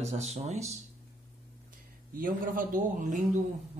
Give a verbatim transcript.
as ações. E é um gravador lindo,